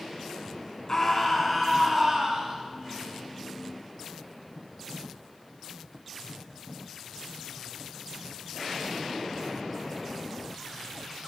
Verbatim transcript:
(no speech)